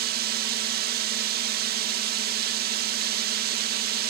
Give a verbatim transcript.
(no speech)